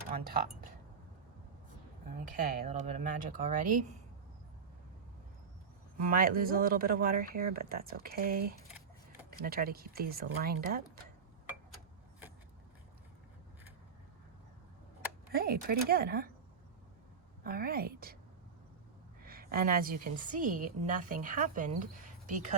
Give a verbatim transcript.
on top. Okay, a little bit of magic already. Might lose a little bit of water here, but that's okay. I'm gonna try to keep these lined up. Hey, pretty good, huh? All right. And as you can see, nothing happened because